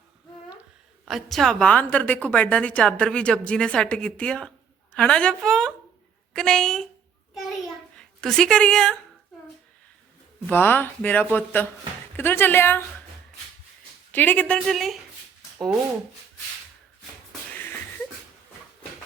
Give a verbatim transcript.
ਅੱਛਾ ਬਾਹਰ ਅੰਦਰ ਦੇਖੋ ਬੈਡਾਂ ਦੀ ਚਾਦਰ ਵੀ ਜਪਜੀ ਨੇ ਸੈੱਟ ਕੀਤੀ ਆ ਹਨਾ ਜੱਪੂ ਕਿ ਨਹੀਂ ਤੁਸੀਂ ਕਰੀ ਆ ਵਾਹ ਮੇਰਾ ਪੁੱਤ ਕਿੱਧਰ ਚੱਲਿਆ ਚਿੜੀ ਕਿੱਧਰ ਚੱਲੀ ਓ